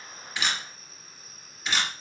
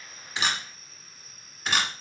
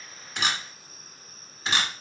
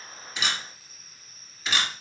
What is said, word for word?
(no speech)